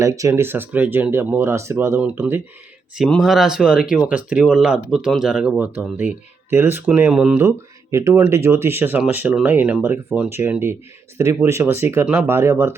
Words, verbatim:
Like చేయండి, subscribe చేయండి. అమ్మవారి ఆశీర్వాదం ఉంటుంది. సింహరాశి వారికి ఒక స్త్రీ వల్ల అద్భుతం జరగబోతోంది. తెలుసుకునే ముందు ఎటువంటి జ్యోతిష్య సమస్యలు ఉన్నాయి ఈ నెంబర్కి ఫోన్ చేయండి. స్త్రీ పురుష వశీకరణ, భార్యాభర్త